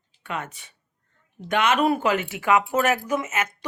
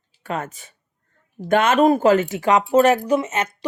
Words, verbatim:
কাজ, দারুণ কোয়ালিটি, কাপড় একদম এত